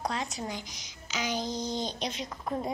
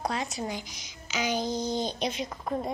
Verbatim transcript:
quatro, né? Aí eu fico com